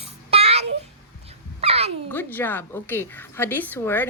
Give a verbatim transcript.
Tan. Pan. Good job. Okay. How this word,